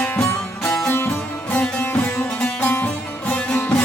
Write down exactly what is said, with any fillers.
(no speech)